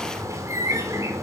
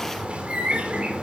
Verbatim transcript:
(no speech)